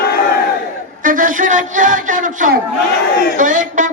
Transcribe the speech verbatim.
तेजस्वी राज्य क्या नुकसान तो एक